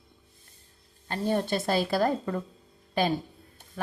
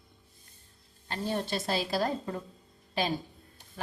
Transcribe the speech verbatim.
అన్నీ వచ్చేసాయి కదా. ఇప్పుడు టెన్